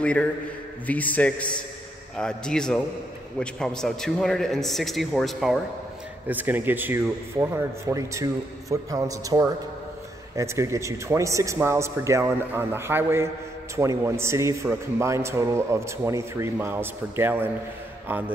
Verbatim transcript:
liter V six uh, diesel, which pumps out two hundred sixty horsepower. It's going to get you four hundred forty-two foot-pounds of torque. And it's going to get you twenty-six miles per gallon on the highway, twenty-one city, for a combined total of twenty-three miles per gallon on the